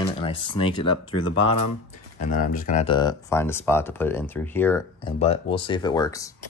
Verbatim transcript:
and I snaked it up through the bottom, and then I'm just gonna have to find a spot to put it in through here, and but we'll see if it works.